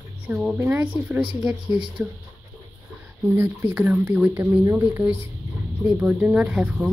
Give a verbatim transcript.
So it will be nice if Rosie gets used to not be grumpy with Amino, because they both do not have home.